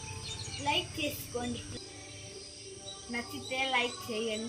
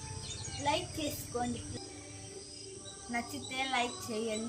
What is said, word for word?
Like చేసుకోండి, నచ్చితే like చేయండి.